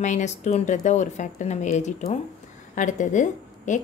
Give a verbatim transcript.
Minus டூன்றது தான் ஒரு factor நம்ம எழுதிட்டோம். அடுத்தது